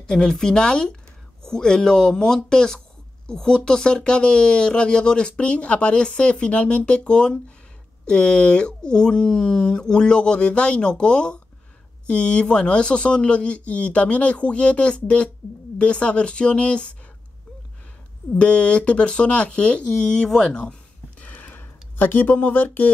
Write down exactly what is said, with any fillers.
en el final, en los montes justo cerca de Radiador Spring, aparece finalmente con eh, un, un logo de Dinoco. Y bueno, esos son los... Y también hay juguetes de, de esas versiones de este personaje. Y bueno, aquí podemos ver que